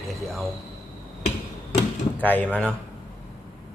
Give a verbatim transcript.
เดี๋ยวจะเอาไก่มาเนาะ